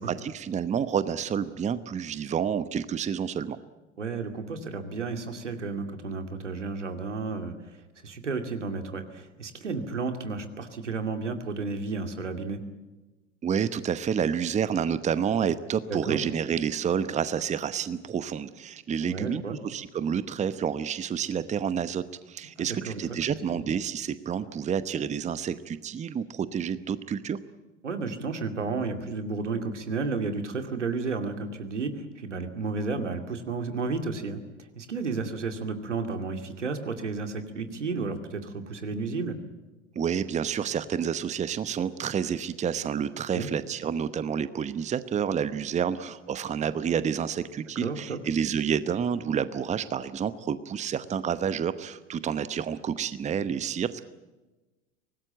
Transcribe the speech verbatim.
pratique finalement rend un sol bien plus vivant en quelques saisons seulement. Ouais, le compost a l'air bien essentiel quand même, hein, quand on a un potager, un jardin, heu, c'est super utile d'en mettre, ouais. Est-ce qu'il y a une plante qui marche particulièrement bien pour donner vie à un sol abîmé? Ouais, tout à fait. La luzerne, hein, notamment, est top pour D'accord. régénérer les sols grâce à ses racines profondes. Les Ouais, je légumineuses vois. aussi, comme le trèfle, enrichissent aussi la terre en azote. Ah Est-ce que tu d'accord, t'es ça, je déjà savais pas. demandé si ces plantes pouvaient attirer des insectes utiles ou protéger d'autres cultures? Ouais, bah, justement, chez mes parents, il y a plus de bourdons et coccinelles, là où il y a du trèfle ou de la luzerne, hein, comme tu le dis. Et puis, bah, les mauvaises herbes, bah, elles poussent moins, moins vite aussi, hein. Est-ce qu'il y a des associations de plantes vraiment efficaces pour attirer les insectes utiles ou alors peut-être repousser les nuisibles? Oui, bien sûr, certaines associations sont très efficaces, hein. Le trèfle Ok, attire notamment les pollinisateurs, la luzerne offre un abri à des insectes utiles, d'accord, top. et les œillets d'Inde ou la bourrage, par exemple, repoussent certains ravageurs, tout en attirant coccinelles et cirques